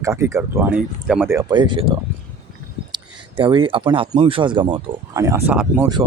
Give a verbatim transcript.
एकाकी करतो आणि त्यामध्ये अपयश येतं त्यावेळी आपण आत्मविश्वास गमावतो आणि असा आत्मविश्वास